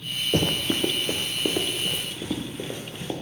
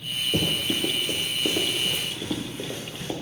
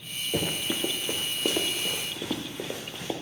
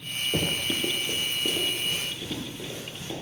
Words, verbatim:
(no speech)